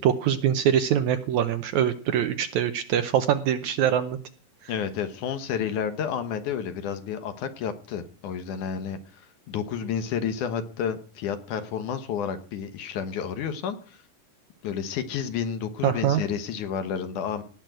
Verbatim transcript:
dokuz bin serisini mi ne kullanıyormuş. Övüttürüyor üç D üç D falan diye bir şeyler anlatıyor. Evet, evet, son serilerde A M D öyle biraz bir atak yaptı. O yüzden yani dokuz bin serisi, hatta fiyat performans olarak bir işlemci arıyorsan böyle sekiz bin dokuz bin Aha. serisi civarlarında